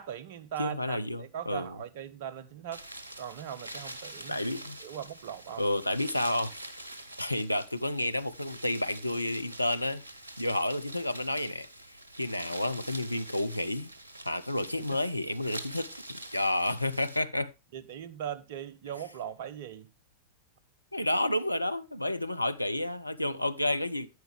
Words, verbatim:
tuyển Inter nào để có cơ ừ. hội cho Inter lên chính thức, còn nếu không là sẽ không tuyển, tại biết hiểu qua bóc lột không. Ừ, tại biết sao không, thì đợt tôi có nghe đó một cái công ty bạn tôi Inter á vừa hỏi lên chính thức, ông nó nói vậy nè, khi nào á mà cái nhân viên cũ nghỉ à có project mới thì em mới được chính thức. Trời vậy tuyển Inter chi vô bóc lột phải gì? Cái đó đúng rồi đó, bởi vì tôi mới hỏi kỹ á. Nói chung ok, cái gì